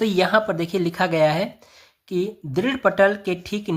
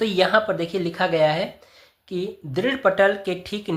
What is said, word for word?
तो यहाँ पर देखिए लिखा गया है कि दृढ़ पटल के ठीक